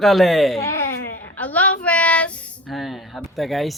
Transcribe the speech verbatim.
সকালে আল্লাহ হাফেজ। হ্যাঁ, হাতটা গাইস।